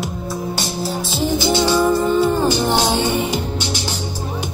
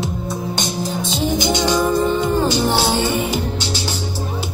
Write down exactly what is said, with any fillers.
Sitting on the moonlight.